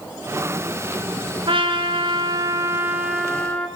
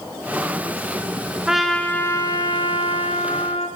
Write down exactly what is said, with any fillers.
(no speech)